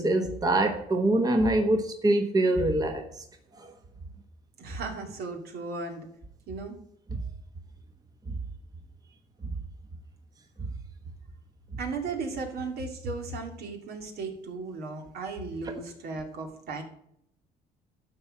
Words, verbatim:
is that tone and I would still feel relaxed. So true, and you know, another disadvantage though some treatments take too long. I lose track of time.